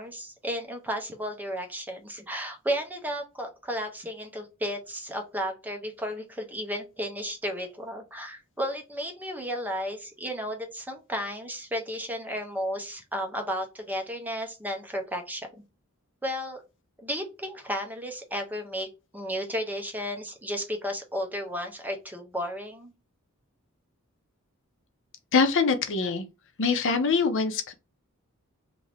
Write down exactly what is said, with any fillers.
in impossible directions. We ended up co- collapsing into fits of laughter before we could even finish the ritual. Well, it made me realize, you know, that sometimes tradition are most um, about togetherness than perfection. Well, do you think families ever make new traditions just because older ones are too boring? Definitely. My family once